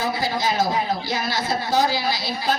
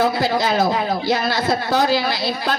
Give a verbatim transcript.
dompet galau, yang nak setor, yang nak impak